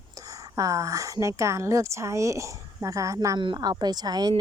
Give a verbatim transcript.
ในการเลือกใช้นะคะนำเอาไปใช้